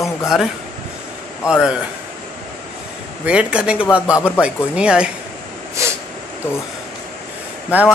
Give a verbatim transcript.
हूँ घर और वेट करने के बाद बाबर भाई कोई नहीं आए तो मैं